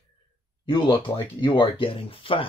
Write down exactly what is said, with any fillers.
You look like you are getting fat.